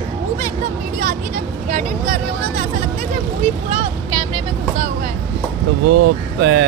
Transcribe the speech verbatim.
मुंह में एकदम वीडियो आती है, जब एडिट कर रहे हो ना तो ऐसा लगता है जब मूवी पूरा कैमरे में घुसा हुआ है। तो वो